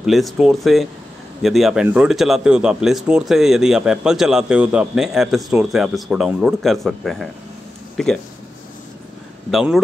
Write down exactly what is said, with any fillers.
Play store से, यदि आप एंड्रॉयड चलाते हो तो आप प्ले स्टोर से, यदि आप एप्पल चलाते हो तो अपने ऐप स्टोर से आप इसको डाउनलोड कर सकते हैं। ठीक है, डाउनलोड